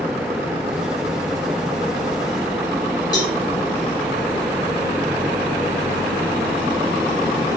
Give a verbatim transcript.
(no speech)